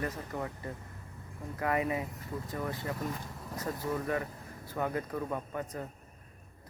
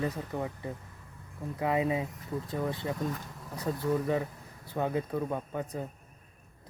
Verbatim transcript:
आपल्यासारखं वाटतं. पण काय नाही, पुढच्या वर्षी आपण असं जोरदार स्वागत करू बाप्पाचं.